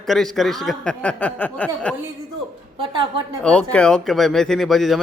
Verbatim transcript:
કરીશ કરીશ okay okay ભાઈ, મેથીની ભાજી જમે